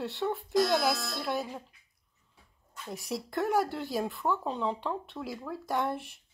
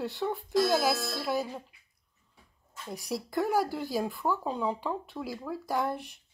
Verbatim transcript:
se sauve plus à la sirène. Et c'est que la deuxième fois qu'on entend tous les bruitages.